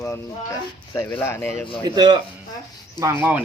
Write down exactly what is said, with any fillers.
มันใส่เวลาแน่จังหน่อยพี่เตอร์บางเมา